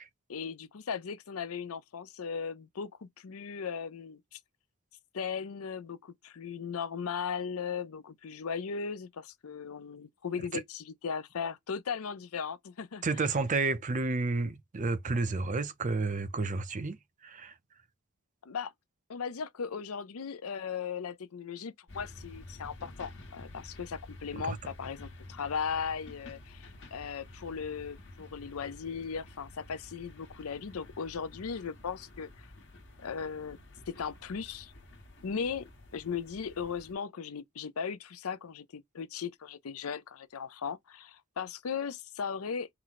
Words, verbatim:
Et du coup, ça faisait qu'on avait une enfance euh, beaucoup plus euh, saine, beaucoup plus normale, beaucoup plus joyeuse, parce que on trouvait des Tu activités à faire totalement différentes. tu te sentais plus, euh, plus heureuse que, qu'aujourd'hui? Bah, on va dire qu'aujourd'hui, euh, la technologie, pour moi, c'est c'est important euh, parce que ça complémente, bah, Important. par exemple, le travail, euh, euh, pour le pour les loisirs. Enfin, ça facilite beaucoup la vie. Donc aujourd'hui, je pense que euh, c'est un plus. Mais je me dis heureusement que je n'ai j'ai pas eu tout ça quand j'étais petite, quand j'étais jeune, quand j'étais enfant, parce que ça aurait